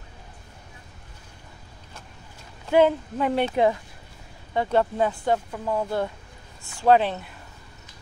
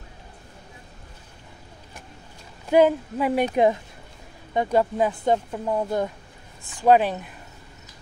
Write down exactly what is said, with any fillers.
Then might make a, a gut messed up from all the sweating.